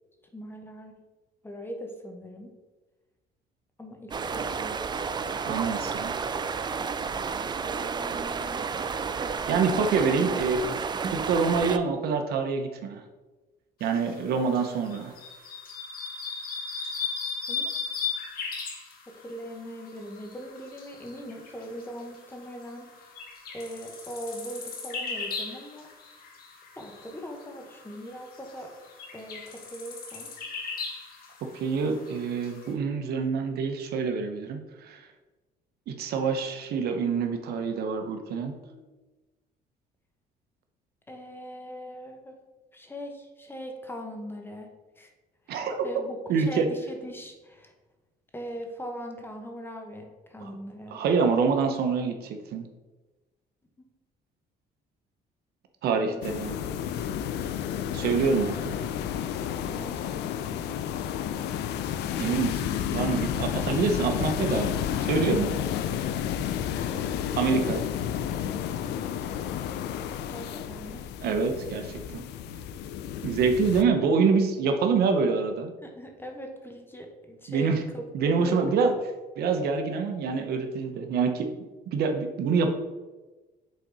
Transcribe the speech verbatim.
Tümerler paraydı sanırım. Ama ilk Yani kopya vereyim. Ee, Roma'yla ama o kadar tarihe gitme. Yani Roma'dan sonra. Bunu hatırlayamayabilirim. Neden bildiğime eminim. Şöyle zaman muhtemelen e, o buydu falan olacağım ama bir dakika biraz daha düşüneyim. Biraz daha e, kopyalıysam. Kopyayı e, bunun üzerinden değil şöyle verebilirim. İç savaşıyla ünlü bir tarihi de var bu ülkenin. Ee, şey şey kanunları, e, hukuk Ülke. ediş ediş e, falan kan, Hammurabi kanunları. Hayır ama Roma'dan sonraya gidecektin. Tarihte. Söylüyorum. Yani atabilirsin, atmakta da. Söylüyorum. Amerika. Evet, gerçekten. Zevkli değil mi? Bu oyunu biz yapalım ya böyle arada. Evet, bilgi. Şey, benim benim hoşuma biraz biraz gergin ama yani öğretici de. Yani ki bir de bunu yap